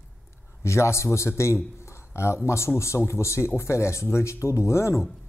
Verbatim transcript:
Já se você tem uh, uma solução que você oferece durante todo o ano,